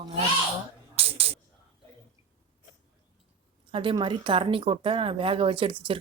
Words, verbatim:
அதே மாதிரி தரணி கொட்டை நான் வேக வச்சு எடுத்து வச்சிருக்கேன்.